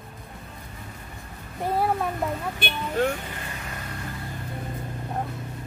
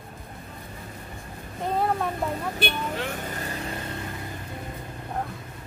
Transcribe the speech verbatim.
Kayaknya lumayan banyak guys.